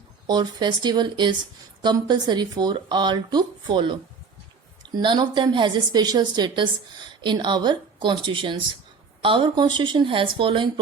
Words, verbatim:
or festival is compulsory for all to follow. None of them has a special status in our constitutions. Our constitution has following